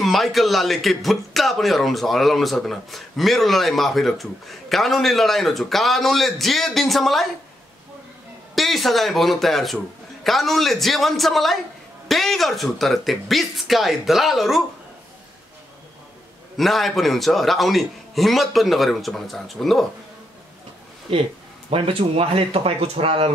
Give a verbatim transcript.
Michael लालले के भुत्ला पनि हराउन हराउन सक्दैन मेरो लडाई म आफै राख्छु कानुनले लडाई नछु कानुनले जे दिन्छ मलाई त्यही सजाय भोग्न तयार छु कानुनले जे भन्छ मलाई त्यही गर्छु तर त्यो बीचका दलालहरू नआए पनि हुन्छ र आउने हिम्मत पनि नगरे हुन्छ भन्न चाहन्छु बुझ्नुभयो ए भनेपछि उहाँले तपाईको छोरालाई